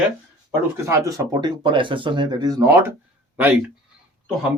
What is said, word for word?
है, बट उसके साथ जो सपोर्टिंग पर एसेसन है दैट इज नॉट राइट। तो हम